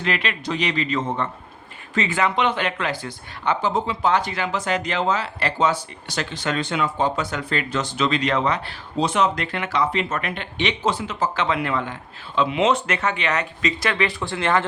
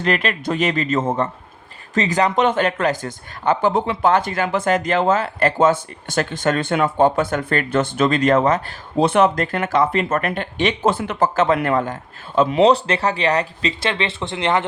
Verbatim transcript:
Related जो ये video होगा। फिर एग्जाम्पल ऑफ इलेक्ट्रोलाइसिस, आपका बुक में पांच एग्जाम्पल शायद दिया हुआ है, aqueous solution of copper sulphate जो जो भी दिया हुआ है वो सब आप देख लेना, काफ़ी इंपॉर्टेंट है। एक क्वेश्चन तो पक्का बनने वाला है और मोस्ट देखा गया है कि पिक्चर बेस्ड क्वेश्चन यहाँ जो